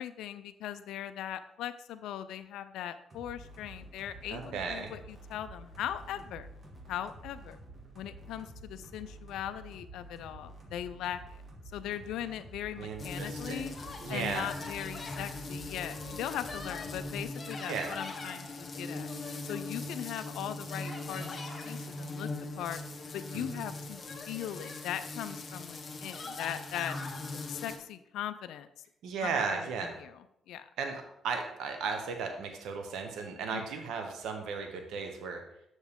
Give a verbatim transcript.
everything because they're that flexible, they have that core strength, they're able to do Okay. what you tell them. However however, when it comes to the sensuality of it all, they lack it. So they're doing it very mechanically Interesting. and not Yeah. very sexy yet. They'll have to learn, but basically that's what Yeah. I'm trying to get at. So you can have all the right parts and pieces and look the part, but you have to feel it. That comes from within. That that sexy confidence comes Yeah, within yeah. you. Yeah. And I I I'll say that makes total sense, and and I do have some very good days where